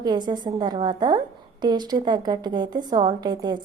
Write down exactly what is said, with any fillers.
వేసేసిన తర్వాత టేస్ట్కి తగ్గట్టుగా అయితే సాల్ట్ అయితే